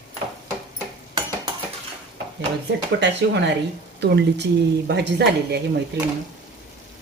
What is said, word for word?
झटपट अशी होणारी तोंडलीची भाजी झालेली आहे मैत्रिणी.